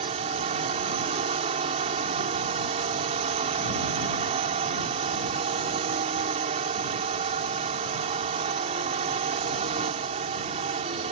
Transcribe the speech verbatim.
(no speech)